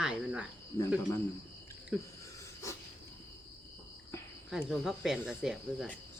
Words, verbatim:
ใช่มันว่าแม่นประมาณนั้นขันชมพักแป้นกระเสียบด้วยกัน